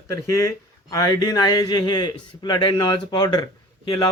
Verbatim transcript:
तर हे आयोडीन आहे जे हे सिप्लाडाइन नावाचं पावडर हे लाव